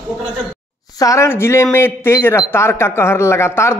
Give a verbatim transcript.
सारण जिले में तेज रफ्तार का कहर लगातार